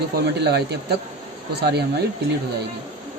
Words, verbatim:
जो फॉर्मेलिटी लगाई थी अब तक वो सारी हमारी डिलीट हो जाएगी।